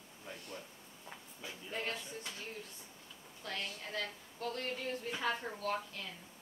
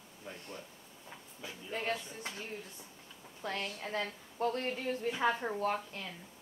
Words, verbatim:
Like what? Like I guess just you just playing, and then what we would do is we'd have her walk in.